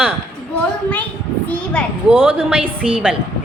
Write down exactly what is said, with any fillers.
கோதுமை சீவல். கோதுமை சீவல்.